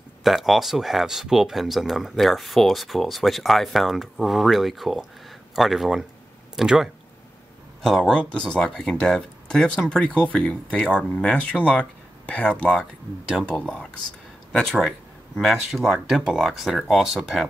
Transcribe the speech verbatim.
that also have spool pins in them. They are full spools, which I found really cool. Alright everyone, enjoy! Hello world, this is Lockpicking Dev. Today I have something pretty cool for you. They are Master Lock Padlock Dimple Locks. That's right, Master Lock Dimple Locks that are also padlocks.